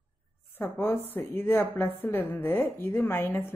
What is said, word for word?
suppose இது ப்ளஸ்ல இருந்து இது மைனஸ்ல